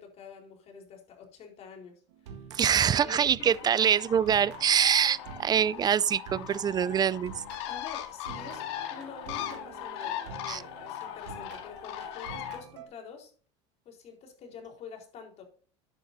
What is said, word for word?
tocaban mujeres de hasta ochenta años. ¿Y qué tal es jugar eh, así con personas grandes? A ver, sí, es una, una es interesante, pero cuando juegas dos contra dos, pues sientes que ya no juegas tanto.